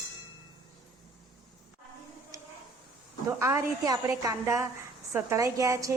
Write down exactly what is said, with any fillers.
તો આ રીતે આપણે કાંદા સતળાઈ ગયા છે.